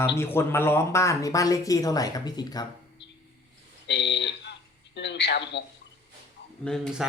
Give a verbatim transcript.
มีคนมาล้อมบ้านในบ้านเลขที่เท่าไหร่ครับพี่สิทธิ์ครับเอหนึ่งสามหกหนึ่งสาม